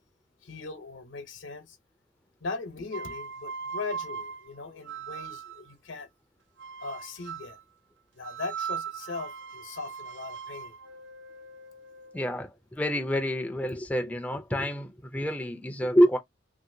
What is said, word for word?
heal or make sense, not immediately but gradually, you know, in ways you can't uh, see yet. Now that trust itself can soften a lot of pain. Yeah, very, very well said. You know, time really is a quiet